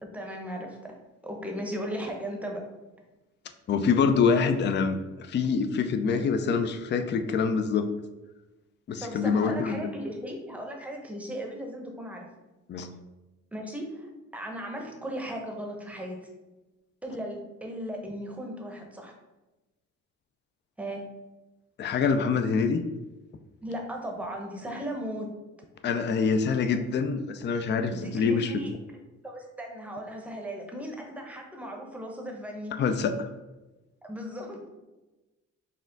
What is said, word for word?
تمام عرفتها. اوكي ماشي، قول لي حاجة انت بقى. وفي برضو واحد انا في في في دماغي، بس انا مش فاكر الكلام بالظبط. بس طب كان استنى، هقول لك بيموتني من حاجة الضحك. كليشيه، هقول لك حاجة كليشيه قوي لازم تكون عارفها. ماشي. ماشي. انا عملت كل حاجة غلط في حياتي الا ال... الا اني خنت واحد صاحبي. ها؟ حاجة لمحمد هنيدي. لا طبعا دي سهلة موت. انا هي سهلة جدا، بس انا مش عارف دي ليه مش بت... كليشيه. طب استنى هقول هسهلها لك، مين اجدع حد معروف في الوسط الفني؟ احمد السقا. بالظبط.